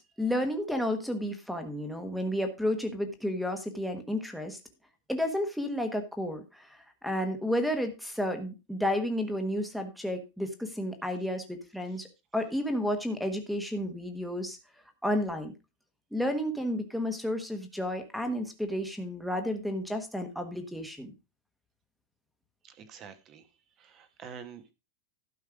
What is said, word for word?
Learning can also be fun, you know, when we approach it with curiosity and interest. It doesn't feel like a chore. And whether it's uh, diving into a new subject, discussing ideas with friends, or even watching education videos online, learning can become a source of joy and inspiration rather than just an obligation. Exactly. And